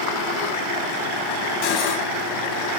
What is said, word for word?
(no speech)